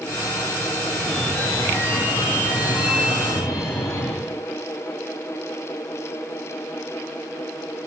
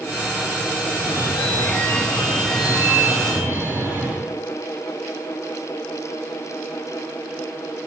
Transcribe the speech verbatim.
(no speech)